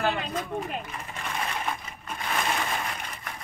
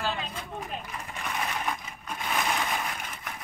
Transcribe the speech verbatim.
Này,